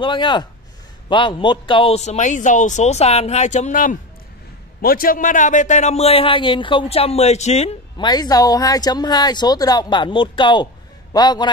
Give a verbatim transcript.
các bác nhá. Vâng, một cầu máy dầu số sàn hai chấm năm. Một chiếc Mazda B T năm mươi hai nghìn không trăm mười chín, máy dầu hai chấm hai số tự động bản một cầu. Vâng, con này